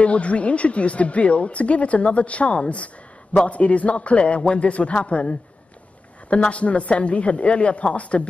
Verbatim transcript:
They would reintroduce the bill to give it another chance, but it is not clear when this would happen. The National Assembly had earlier passed a bill